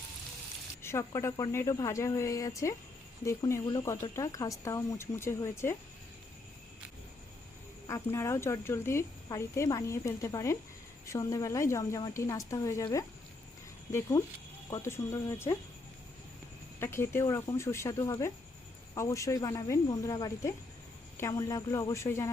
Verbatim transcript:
সবকটা কর্নেটও ভাজা হয়ে গেছে। দেখুন এগুলো কতটা খাস্তা ও মুচমুচে হয়েছে। আপনারাও চটজলদি বাড়িতে বানিয়ে ফেলতে পারেন, সন্ধ্যেবেলায় জমজমাটি নাস্তা হয়ে যাবে। দেখুন কত সুন্দর হয়েছে, এটা খেতে ওরকম সুস্বাদু হবে। অবশ্যই বানাবেন বন্ধুরা বাড়িতে। কেমন লাগলো অবশ্যই জানাবেন।